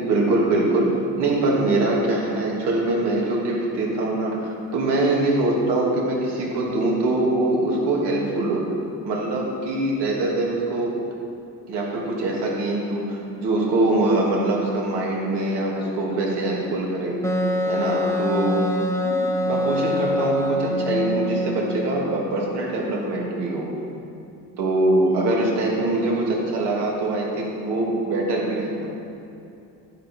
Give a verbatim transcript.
बिल्कुल, बिल्कुल। नहीं, पर मेरा क्या है ना, एक्चुअल में मैं जो गिफ्ट देता हूँ ना, तो मैं ये सोचता हूँ कि मैं किसी को दूँ तो वो उसको हेल्पफुल हो। मतलब कि रेदर देन उसको या फिर कुछ ऐसा गेम दूँ जो उसको अ, मतलब उसका माइंड में या उसको वैसे हेल्पफुल करे, है ना? तो मैं कोशिश करता हूँ कि कुछ अच्छा ही दूँ जिससे बच्चे का अ, पर्सनल डेवलपमेंट भी हो। तो अगर इस टाइम पे मुझे कुछ अच्छा लगा तो आई थिंक वो बेटर भी रहेगा।